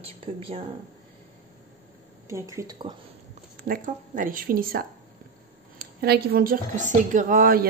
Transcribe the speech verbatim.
un petit peu bien, bien cuite quoi. D'accord? Allez, je finis ça. Il y en a qui vont dire que c'est gras, il y